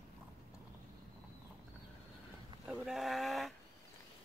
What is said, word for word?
여보라.